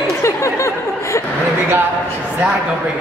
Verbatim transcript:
And then we got Zach over here.